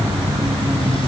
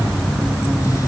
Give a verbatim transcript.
(no speech)